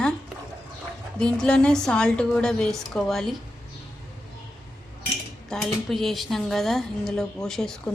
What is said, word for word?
దీంట్లోనే సాల్ట్ కూడా వేసుకోవాలి. తాలింపు చేసినాం కదా, ఇందులో పోసేసుకుందాం.